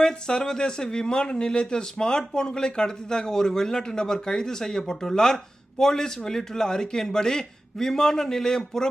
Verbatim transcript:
Kuwait சர்வதேச விமான நிலையத்தில் ஸ்மார்ட் போன்களை கடத்தியதாக ஒரு வெளிநாட்டு நபர் கைது செய்யப்பட்டுள்ளார். போலீஸ் வெளியிட்டுள்ள அறிக்கையின்படி விமான நிலையம் புற